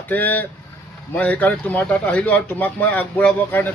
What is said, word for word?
তাতে মই সেইকাৰণে তোমাৰ তাত আহিলোঁ আৰু তোমাক মই আগবঢ়াবৰ কাৰণে